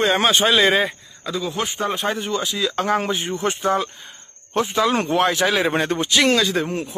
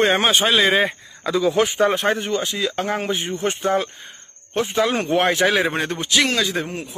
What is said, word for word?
ama soi lere adugo hospital sai da ju asi angang ba ju hospital hospital mu gwai sai lere bane du ching asi de